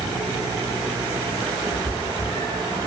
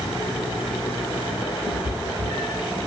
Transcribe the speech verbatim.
(no speech)